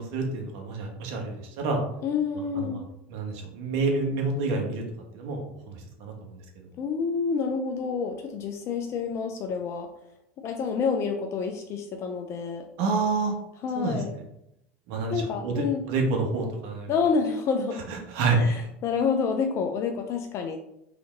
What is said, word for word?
するっていうのが、もしあもしあるようでしたら、うま、あの、ま、ーん。なんでしょう、メールメモット以外を見るとかっていうのも方法の一つかなと思うんですけども。うーん、なるほど。ちょっと実践してみます、それは。なんかいつも目を見ることを意識してたので。ああ、そうなんはい。ですね。ま、なんでしょう、なんか、おでうん。おでこの方とかなんかああ、なるほど。はい。なるほど、おでこおでこ確かに。